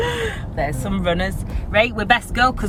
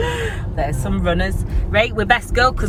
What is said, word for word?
There's some runners. Right, we best go because